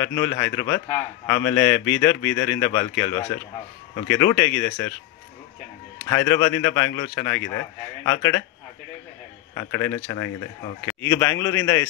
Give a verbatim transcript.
ಕರ್ನೂಲ್ ಹೈದರಾಬಾದ್ ಆಮೇಲೆ ಬೀದರ್ ಬೀದರಿಂದ ಬಾಲ್ಕಿ ಅಲ್ವಾ sir? Okay, root ಹೇಗಿದೆ ಸರ್? ಹೈದರಾಬಾದಿಂದ ಬ್ಯಾಂಗ್ಳೂರು ಚೆನ್ನಾಗಿದೆ, ಆ ಕಡೆ ಆ ಕಡೆನೂ ಚೆನ್ನಾಗಿದೆ. ಓಕೆ, ಈಗ ಬ್ಯಾಂಗ್ಳೂರಿಂದ ಎಷ್ಟು